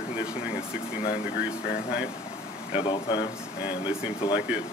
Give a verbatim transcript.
Conditioning is sixty-nine degrees Fahrenheit at all times, and they seem to like it.